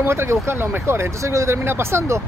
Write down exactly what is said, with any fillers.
Muestra que buscan los mejores, entonces lo que termina pasando